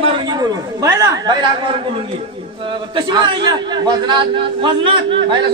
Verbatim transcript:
मारूंगी बोलून बायला बायला मारून बोलून घे कशी मारायची वजनात वजनात